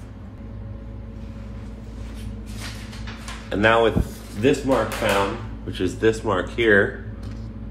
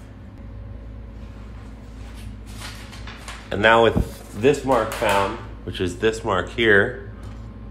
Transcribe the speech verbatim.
And now with this mark found, which is this mark here,